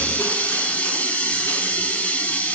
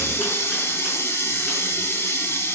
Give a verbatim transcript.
(no speech)